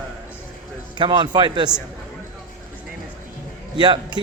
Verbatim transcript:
Come on, fight this. Yep. Keep